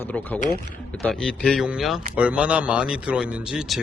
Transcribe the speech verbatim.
하도록 하고, 일단 이 대용량 얼마나 많이 들어있는지